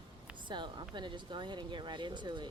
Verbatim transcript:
So I'm finna just go ahead and get right into it.